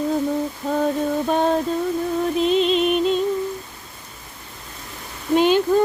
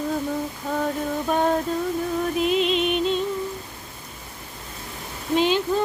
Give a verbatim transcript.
মুখর বাদল দিনে মেঘ